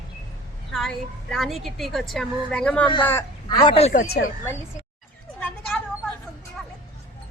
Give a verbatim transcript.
Hi, రాణి కిట్టీకి వచ్చాము, వెంగమాంబ హోటల్కి వచ్చాము.